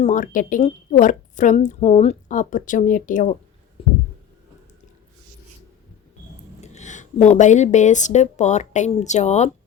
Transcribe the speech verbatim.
marketing work from home opportunity. Mobile based part-time job